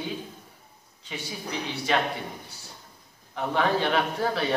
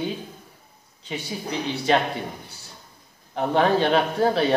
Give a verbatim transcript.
kesif bir icat dinimiz. Allah'ın yarattığına da